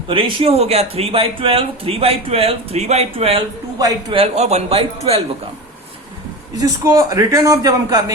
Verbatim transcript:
तो रेशियो हो गया three by twelve, three by twelve, three by twelve, two by twelve और one by twelve का। इसको रिटर्न ऑफ जब हम करने